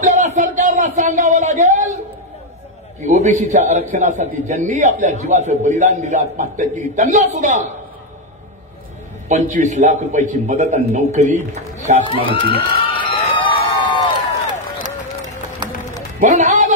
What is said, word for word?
आपल्याला सरकारला सांगावं लागेल की ओबीसीच्या आरक्षणासाठी ज्यांनी आपल्या जीवाचं बलिदान दिलं, आत्महत्या केली, त्यांना सुद्धा पंचवीस लाख रुपयाची मदत आणि नोकरी शासनाने दिली. म्हणून आज